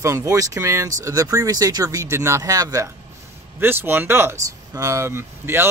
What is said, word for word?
phone voice commands. The previous H R V did not have that. This one does. Um, the L